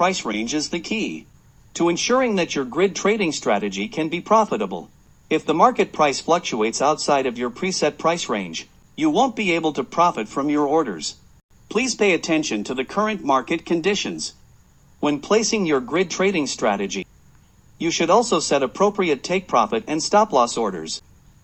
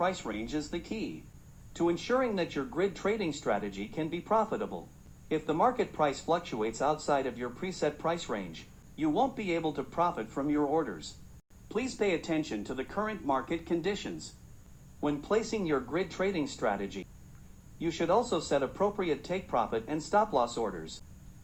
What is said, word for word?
price range is the key to ensuring that your grid trading strategy can be profitable. If the market price fluctuates outside of your preset price range, you won't be able to profit from your orders. Please pay attention to the current market conditions when placing your grid trading strategy. You should also set appropriate take profit and stop loss orders.